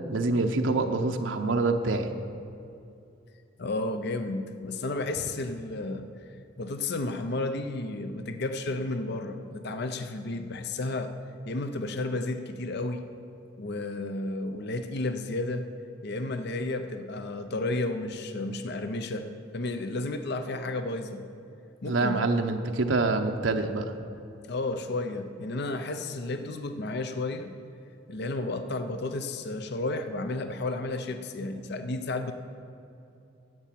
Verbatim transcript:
لازم يبقى فيه طبق بطاطس محمرة ده بتاعي. اه جامد، بس انا بحس ال- البطاطس المحمره دي ما تتجابش غير من بره، ما تتعملش في البيت. بحسها يا اما بتبقى شاربه زيت كتير قوي و... واللي هي تقيله بزياده، يا اما اللي هي بتبقى طريه ومش مش مقرمشه. فاهم؟ يعني لازم يطلع فيها حاجه بايظه. لا يا ممكن. معلم انت كده مبتدئ بقى. اه شويه، يعني انا حاسس اللي هي بتظبط معايا شويه، اللي هي لما بقطع البطاطس شرايح واعملها، بحاول اعملها شيبس يعني. ساعات- دي ساعات